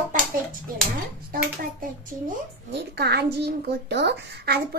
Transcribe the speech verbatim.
பத்த வச்சுக்கலாம். ஸ்டவ் பத்த வச்சுன்னு இது காஞ்சின்னு கொட்டும். அது